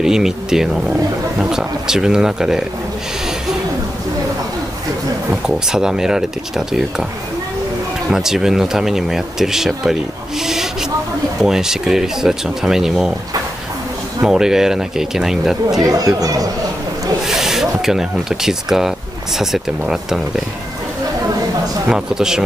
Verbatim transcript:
意味っていうのもなんか自分の中で、まあ、こう定められてきたというか、まあ、自分のためにもやってるし、やっぱり応援してくれる人たちのためにも、まあ、俺がやらなきゃいけないんだっていう部分を、まあ、去年本当気づかさせてもらったので、まあ、今年も